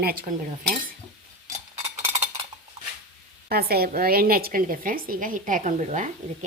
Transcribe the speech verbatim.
ಹಚ್ಕೊಂಡು ಬಿಡುವ ಫ್ರೆಂಡ್ಸ್. ಪಾಸ ಎಣ್ಣೆ ಹಚ್ಕೊಂಡಿದೆ ಫ್ರೆಂಡ್ಸ್. ಈಗ ಹಿಟ್ಟು ಹಾಕೊಂಡು ಬಿಡುವ ಇದಕ್ಕೆ.